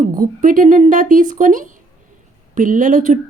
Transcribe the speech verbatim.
గుప్పిటి నిండా తీసుకొని పిల్లల చుట్టూ